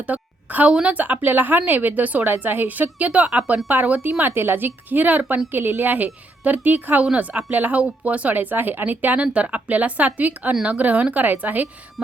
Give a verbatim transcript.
खाऊनच आपल्याला हा नैवेद्य सोडायचा आहे। शक्यतो आपण पार्वती मातेला जी खीर अर्पण केलेली आहे तर ती खाऊनच आपल्याला हा उपवास सोडायचा आहे आणि त्यानंतर आपल्याला सात्विक अन्न ग्रहण करायचं आहे।